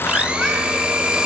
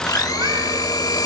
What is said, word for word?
(no speech)